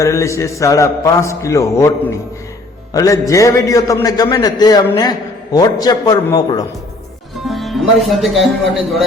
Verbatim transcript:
કરેલી છે સાડા પાંચ કિલો હોટની. એટલે જે વિડીયો તમને ગમે ને તે અમને વોટ્સએપ પર મોકલો. અમારી સાથે કાયમી માટે જોડાય.